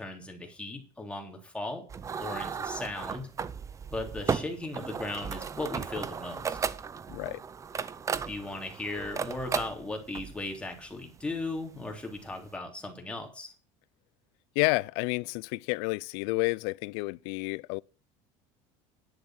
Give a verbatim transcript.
turns into heat along the fault or into sound, but the shaking of the ground is what we feel the most. Right. Do you want to hear more about what these waves actually do, or should we talk about something else? Yeah, I mean, since we can't really see the waves, I think it would be a